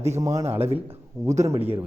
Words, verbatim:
அதிகமான அளவில் உதிரம் வெளியேறுவது.